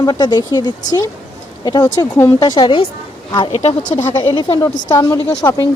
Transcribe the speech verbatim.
নাম্বারটা দেখিয়ে দিচ্ছি। এটা হচ্ছে ঘুমটা শাড়ি, আর এটা হচ্ছে Dhaka elephant road star Mallika shopping